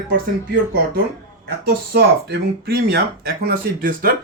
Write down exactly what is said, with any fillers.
Percent pure cotton, এত soft এবং premium. এখন আসি ড্রেসটার